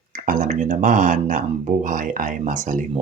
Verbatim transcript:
Alam niyo naman na ang buhay ay masalimo.